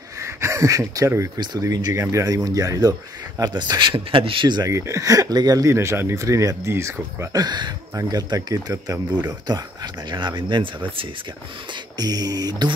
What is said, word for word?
È chiaro che questo ti vince i campionati mondiali. Do, guarda, sto facendo una discesa che le galline hanno i freni a disco qua, manca attacchetto a tamburo. Do, guarda, c'è una pendenza pazzesca. E dove